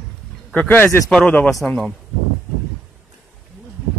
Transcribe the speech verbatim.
Какая здесь порода в основном?